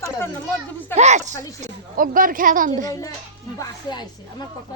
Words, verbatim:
ওগর খেয়ে